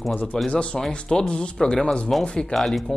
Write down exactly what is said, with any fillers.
Com as atualizações, todos os programas vão ficar ali com